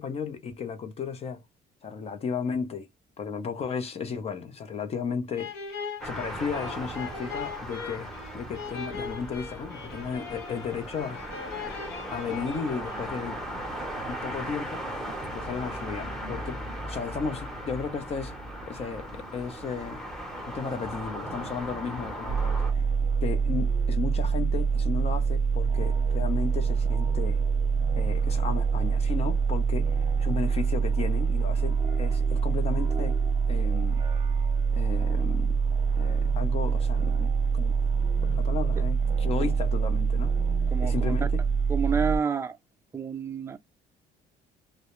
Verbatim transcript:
español y que la cultura sea, o sea, relativamente, porque tampoco es, es igual, o sea, relativamente se parecía, eso no significa de que, de que tenga, desde el punto de vista, ¿no? Que tenga el, el derecho a, a venir y después de un poco de tiempo, empezar a estudiar. Porque, o sea, estamos, yo creo que este es, es, es, es un tema repetitivo, estamos hablando de lo mismo. Que es mucha gente, eso no lo hace porque realmente se siente eh, que se ama España, sino porque es un beneficio que tiene y lo hacen, es, es completamente eh, eh, eh, algo, o sea, como, la palabra, eh, egoísta totalmente, ¿no? Como, simplemente... como, una, como, una, como una